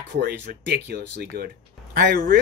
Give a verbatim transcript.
backcourt is ridiculously good. I really